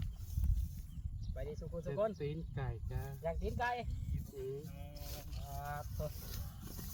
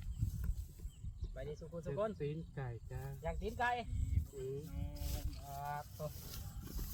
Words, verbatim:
ไปดีสุขุนสุขุนตีนไก่จ้าอยากตีนไก่อืออ่า